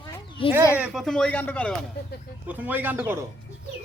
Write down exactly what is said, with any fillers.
প্রথম ওই গানটা করো না প্রথম ওই গানটা করো